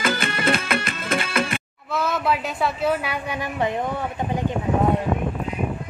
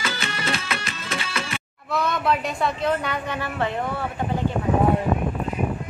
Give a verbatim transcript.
अब बर्थडे सक्यो, नाचगाना पनि भयो। अब तपाईँलाई के भन्नु भयो?